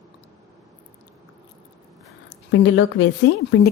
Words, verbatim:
పిండిలోకి వేసి పిండి